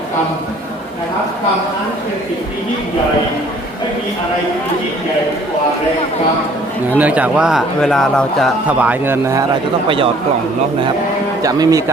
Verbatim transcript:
กรรมนะครับกรรมนั้นเป็นสิ่งที่ยิ่งใหญ่ไม่มีอะไรที่ยิ่งใหญ่กว่าแรงกรรมเนื่องจากว่าเวลาเราจะถวายเงินนะฮะเราจะต้องไปหยอดกล่องเนาะนะครับจะไม่มี